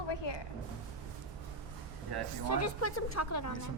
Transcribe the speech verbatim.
over here. Yeah, if you so want. So just put some chocolate on there.